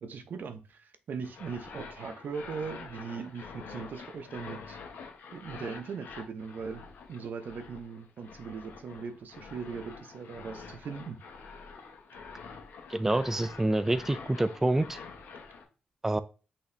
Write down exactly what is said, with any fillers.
Hört sich gut an. Wenn ich wenn ich autark höre, wie wie funktioniert das bei euch dann mit mit der Internetverbindung? Weil umso weiter weg man von Zivilisation lebt, desto schwieriger wird es ja, da was zu finden. Genau, das ist ein richtig guter Punkt. Äh,